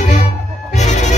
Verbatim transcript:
(no speech)